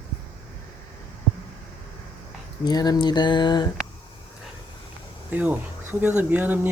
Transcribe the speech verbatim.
미안합니다. 요 속여서 미안합니다.